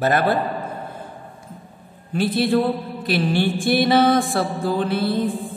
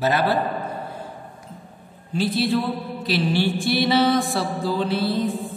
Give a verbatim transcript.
बराबर। નીચે જો કે નીચેના શબ્દોની